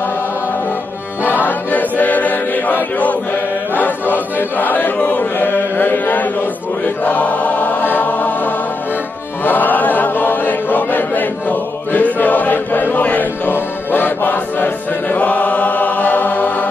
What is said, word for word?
Anche se viva fiume, nascosti tra le nuvole e nell'oscurità. Ma l'amore come il vento, il fiore in quel momento, poi passa e se ne va.